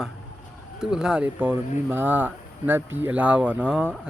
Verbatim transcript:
သူ့အလှတွေပေါ်လို့မိမနတ်ပြည်အလားပေါ့နော်